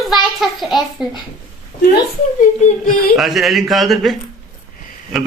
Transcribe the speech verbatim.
weiter zu essen. Ayşe elin kaldır bir.